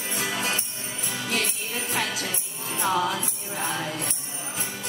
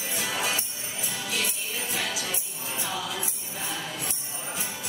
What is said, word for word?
You need attention, cause you're right.